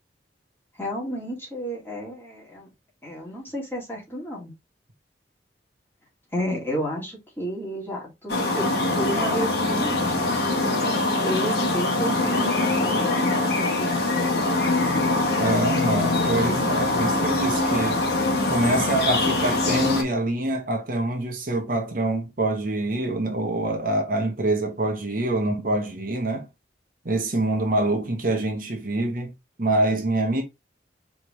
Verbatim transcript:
Realmente é é eu não sei se é certo não. É, eu acho que já tudo tudo tudo na vida tem respeito Aham, pois é, por isso que eu disse que começa a ficar tênue a linha até onde o seu patrão pode ir, ou, ou a, a empresa pode ir ou não pode ir, né? Esse mundo maluco em que a gente vive. Mas, minha amiga,